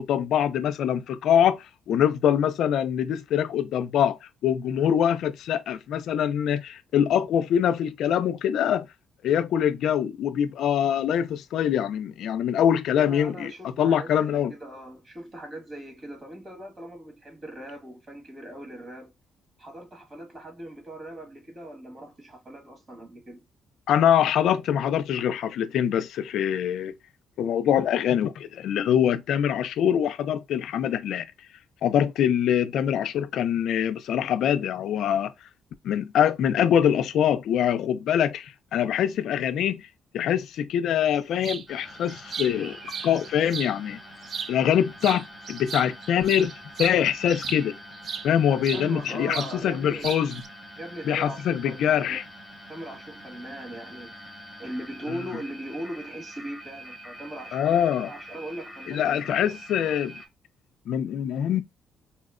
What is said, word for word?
قدام بعض مثلا في قاعه، ونفضل مثلا نديس تراك قدام بعض والجمهور واقفه تسقف مثلا الاقوى فينا في الكلام وكده ياكل الجو، وبيبقى لايف ستايل يعني يعني من اول كلام انا انا شفت اطلع حاجات كلام من زي اول. كده، اه شفت حاجات زي كده. طب انت بقى طالما بتحب الراب وفان كبير قوي للراب، حضرت حفلات لحد من بتوع الراب قبل كده ولا ما رحتش حفلات اصلا قبل كده؟ انا حضرت ما حضرتش غير حفلتين بس في في موضوع الاغاني وكده، اللي هو تامر عاشور، وحضرت الحماده هلال. حضرت ال- تامر عاشور، كان بصراحه بادع، هو من أ- من اجود الاصوات. وخد بالك انا بحس في اغانيه، تحس كده فاهم احساس قا- فاهم يعني الاغاني بتاعت بتاعت تامر فيها احساس كده، فاهم؟ هو بيغني فاهمك، تح- اه يحسسك يا ابني. بالحزن، يا ابني تامر بيحسسك عاشور برضه، بالجرح. تامر عاشور فنان يعني. اللي بتقوله اللي بيقوله بتحس بيه فعلا. فتامر عاشور اه، عشان انا بقول لك فنان لا، بجد. تحس من من اهم